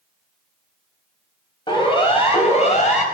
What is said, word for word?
(no speech)